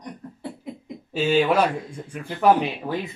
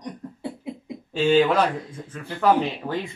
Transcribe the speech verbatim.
Et voilà, je ne le fais pas, mais vous voyez,